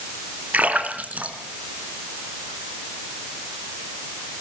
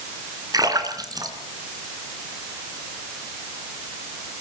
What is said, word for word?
(no speech)